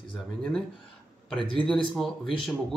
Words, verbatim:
zamenjene. Predvidjeli smo više mogućnosti